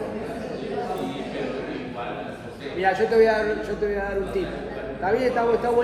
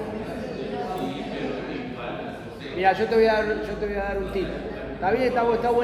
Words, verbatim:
Mira, yo te voy a dar, yo te voy a dar un tip. Está bien, está, está bueno.